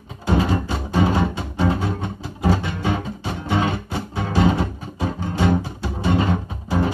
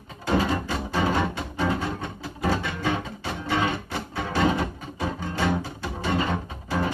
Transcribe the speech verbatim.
(no speech)